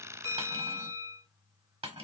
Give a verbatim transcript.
(no speech)